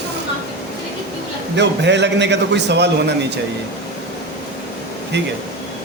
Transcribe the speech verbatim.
देखो भय लगने का तो कोई सवाल होना नहीं चाहिए, ठीक है।